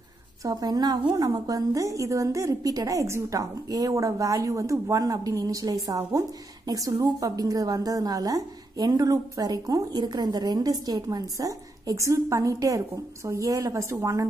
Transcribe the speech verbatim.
So அப்போ என்ன ஆகும், நமக்கு வந்து இது வந்து ரிப்பீட்டடாக எக்ஸிக்யூட் ஆகும். ஏவோட வேல்யூ வந்து ஒன் அப்படின்னு இனிஷியலைஸ் ஆகும். நெக்ஸ்ட் லூப் அப்படிங்கிறது வந்ததுனால எண்டு லூப் வரைக்கும் இருக்கிற இந்த ரெண்டு ஸ்டேட்மெண்ட்ஸை எக்ஸிக்யூட் பண்ணிகிட்டே இருக்கும். ஸோ ஏல ஃபஸ்ட்டு ஒன்னு